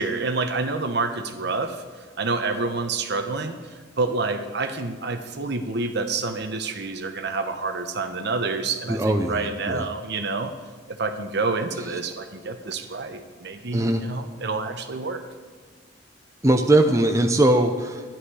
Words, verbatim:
And like, I know the market's rough. I know everyone's struggling, but like, I can, I fully believe that some industries are going to have a harder time than others. And I Oh think yeah, right yeah. now, you know, if I can go into this, if I can get this right, maybe, you hmm know, it'll actually work. Most definitely. And so